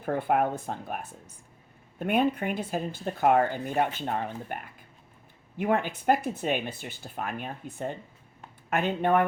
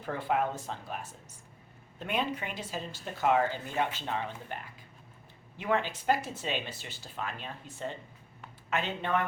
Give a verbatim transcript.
profile with sunglasses. The man craned his head into the car and made out Gennaro in the back. "You aren't expected today, Mister Stefania," he said. "I didn't know I